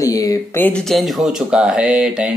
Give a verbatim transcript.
ये page change हो चुका है।